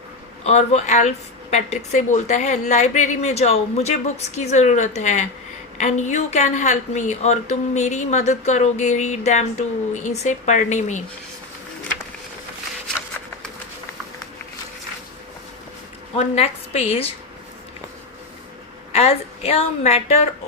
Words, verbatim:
और वो elf Patrick से बोलता है लाइब्रेरी में जाओ, मुझे बुक्स की ज़रूरत है, and you can help me, और तुम मेरी मदद करोगे रीड दैम टू, इसे पढ़ने में। On next page, as a matter